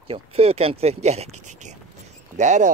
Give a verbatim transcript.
Jó. Fölkentve, gyere kicsikém. Gyere!